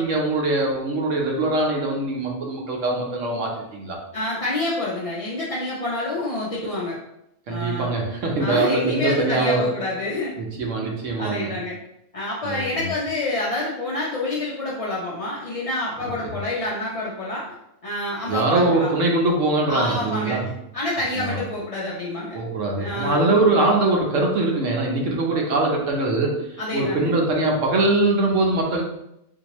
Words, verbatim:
நீங்க உங்களுடைய உங்களுடைய ரெகுலரான இத வந்து நீங்க பொதுமக்களுக்காக மத்தவங்கள மாத்திருக்கீங்களா? ஆ தனியா போறதுங்க. எங்க தனியா போனாலும் திட்டுவாங்க. ஆ கண்டிப்பாங்க. இந்த ஆ காலத்துல எங்கேயுமே வந்து தனியா போக்கூடாது. நிச்சயமா, நிச்சயமாங்க. அதேதாங்க. அப்ப எனக்கு ம். வந்து அதாவது போனா தோழிகள் கூட போலாமாமா. இல்லைன்னா அப்பா கூட ம். போலாம், இல்ல அண்ணா கூட போலாம். ஆ அம்மா யாரோ கூட ஒரு போலாம். துணை கொண்டு போங்கன்றாங்க ஆமாங்க. இல்லீங்களா? ஆனா தனியா ஆமா. மட்டும் போக்கூடாது அப்டிம்பாங்க. போக்கூடாது. ஆ. ஆமா அதுல ஒரு ஆழ்ந்த ஒரு கருத்து இருக்குங்க. ஏன்னா இன்னைக்கு இருக்கக்கூடிய காலகட்டங்கள், ஒரு அதேதாங்க. பெண்கள் தனியா பகல்ன்றபோது மத்த